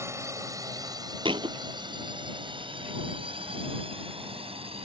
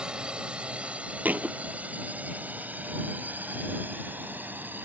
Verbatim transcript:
(no speech)